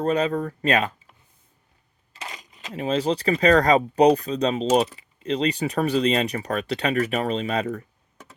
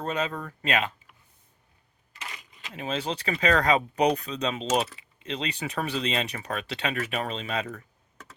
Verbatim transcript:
or whatever. Yeah. Anyways, let's compare how both of them look, at least in terms of the engine part. The tenders don't really matter